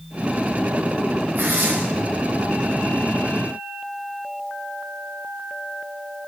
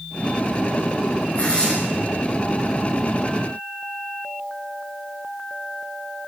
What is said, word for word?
(no speech)